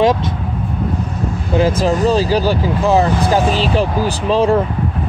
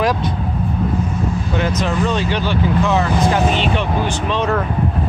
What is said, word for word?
But it's a really good looking car. It's got the EcoBoost motor.